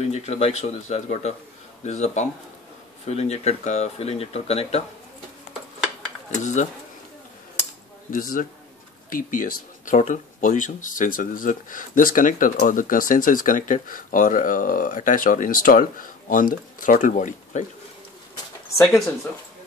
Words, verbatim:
Injected bike. So this has got a this is a pump, fuel injected uh, fuel injector connector. This is a this is a T P S, throttle position sensor. This is a this connector or the sensor is connected or uh, attached or installed on the throttle body, right? Second sensor